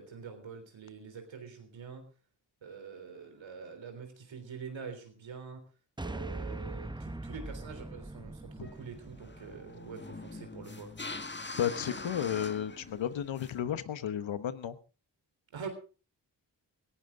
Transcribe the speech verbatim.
Thunderbolt, les, les acteurs ils jouent bien. Euh, la, la meuf qui fait Yelena elle joue bien. Euh, tous, tous les personnages sont, sont trop cool et tout, donc euh, ouais, faut foncer pour le voir. Bah, tu sais quoi, euh, tu m'as grave donné envie de le voir, je pense que je vais aller le voir maintenant. Ah,